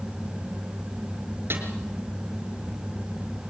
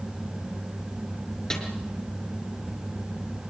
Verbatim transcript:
(no speech)